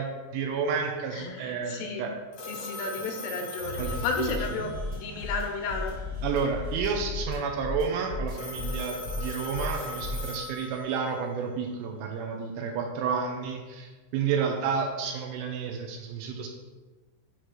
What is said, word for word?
di Roma è un caso. Eh, sì, cioè. sì, sì, no, di questo hai ragione. Ma tu sei proprio di Milano-Milano? Allora, io sono nato a Roma con la famiglia di Roma, mi sono trasferito a Milano quando ero piccolo, parliamo di tre quattro anni, quindi in realtà sono milanese, sono vissuto